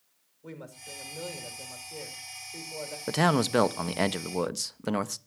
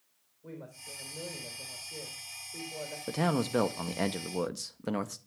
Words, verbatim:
We must bring a million of them up here. The town was built on the edge of the woods, the north